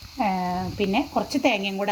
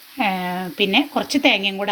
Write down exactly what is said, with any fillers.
പിന്നെ കുറച്ച് തേങ്ങയും കൂടെ